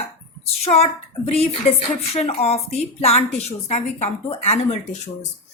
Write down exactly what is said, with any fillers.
short brief description of the plant tissues. Now we come to animal tissues.